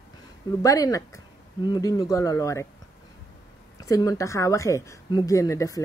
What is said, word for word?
lu bari nag mu di ñu gololoo rek sëñ Mountakha waxee mu génn def